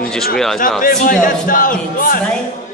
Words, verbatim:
You just realised now.